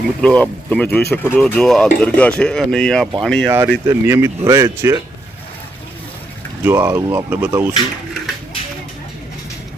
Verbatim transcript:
મિત્રો આપ તમે જોઈ શકો છો, જો આ દરગાહ છે અને અહીંયા પાણી આ રીતે નિયમિત ભરાય જ છે. જો આ હું આપને બતાવું છું.